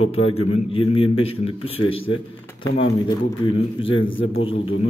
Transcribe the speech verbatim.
toprağa gömün. yirmi yirmi beş günlük bir süreçte tamamıyla bu büyünün üzerinizde bozulduğunu